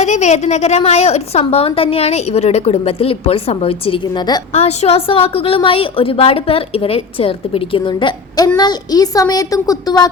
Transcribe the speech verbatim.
വളരെ വേദനകരമായ ഒരു സംഭവം തന്നെയാണ് ഇവരുടെ കുടുംബത്തിൽ ഇപ്പോൾ സംഭവിച്ചിരിക്കുന്നത്. ആശ്വാസവാക്കുകളുമായി ഒരുപാട് പേർ ഇവരെ ചേർത്ത് പിടിക്കുന്നുണ്ട്. എന്നാൽ ഈ സമയത്തും കുത്തുവാക്ക്